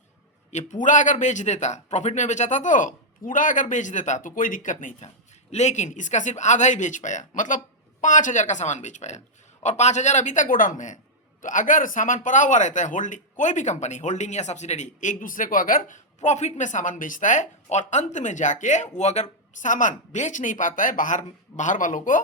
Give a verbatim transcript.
ये पूरा अगर बेच देता, प्रॉफिट में बेचा था तो पूरा अगर बेच देता तो कोई दिक्कत नहीं था, लेकिन इसका सिर्फ आधा ही बेच पाया, मतलब पाँच हज़ार का सामान बेच पाया, और पाँच हज़ार अभी तक गोडाउन में है। तो अगर सामान पड़ा हुआ रहता है, होल्डिंग, कोई भी कंपनी होल्डिंग या सब्सिडरी एक दूसरे को अगर प्रॉफिट में सामान बेचता है और अंत में जाके वो अगर सामान बेच नहीं पाता है बाहर बाहर वालों को,